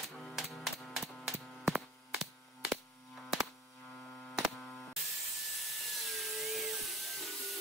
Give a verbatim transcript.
(no speech)